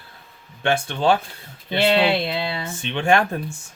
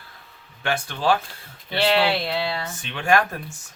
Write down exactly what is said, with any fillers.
Best of luck. Yeah, we'll yeah. See what happens.